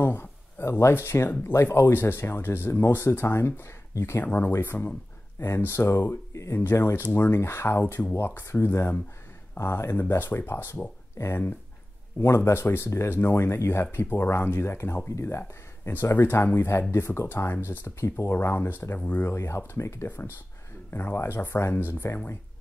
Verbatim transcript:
Life, life always has challenges, and most of the time you can't run away from them. And so in general, it's learning how to walk through them uh, in the best way possible. And one of the best ways to do that is knowing that you have people around you that can help you do that. And so every time we've had difficult times, it's the people around us that have really helped make a difference in our lives, our friends and family.